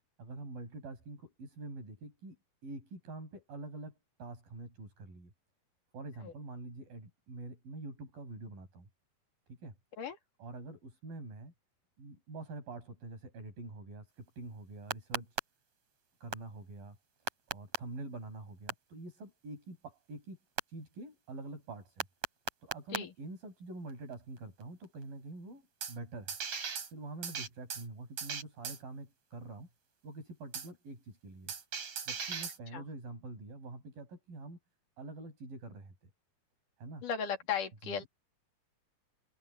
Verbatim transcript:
अगर हम मल्टीटास्किंग को इस वे में देखें कि एक ही काम पे अलग-अलग टास्क हमने चूज़ कर लिए। For example right. मान लीजिए एडिट मेरे मैं यूट्यूब का वीडियो बनाता हूँ, ठीक है? ओके। और अगर उसमें मैं उम, बहुत सारे पार्ट्स होते हैं जैसे एडिटिंग हो गया, स्क्रिप्टिंग हो गया, रिसर्च करना हो गया और थंबनेल बनाना हो गया। तो ये सब एक ही पा एक ही चीज़ के अलग-अलग पार्ट्स हैं। तो अगर मैं जी। इन सब चीज़ों में मल्टीटास्किंग करता हूँ तो कहीं न कहीं वो बेटर है। फिर वहाँ में मैं डिस्ट्रैक्ट नहीं होऊँगा क्योंकि मैं जो सारे काम मैं कर रहा हूँ वो किसी पर्टिकुलर एक चीज़ के लिए है। जबकि मैं पहले अच्छा। जो एग्ज़ाम्पल दिया वहाँ पे क्या था कि हम अलग-अलग चीज़ें कर रहे थे, है ना? अलग-अलग टाइप की जी।